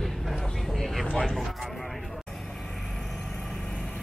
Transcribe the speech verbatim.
E poi con calma.